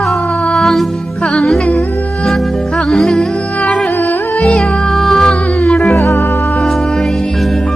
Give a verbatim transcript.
ข้างเหนือข้างเหนือหรือยังไร